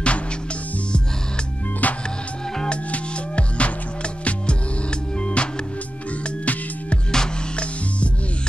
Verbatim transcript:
(no speech)